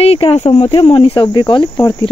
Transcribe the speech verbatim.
गाँसम्म थियो मनिसा उभिएको अलिक परतिर